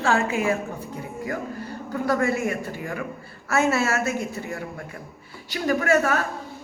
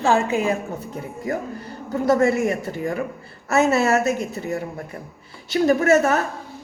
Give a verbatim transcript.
Arkaya yatması gerekiyor. Bunu da böyle yatırıyorum. Aynı ayarda getiriyorum bakın. Şimdi burada